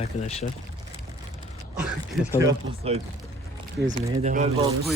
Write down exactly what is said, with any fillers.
Arkadaşlar bakalım gezmeye devam ediyoruz.